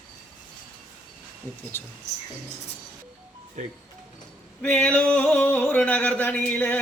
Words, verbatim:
Vellore Nagar தனியில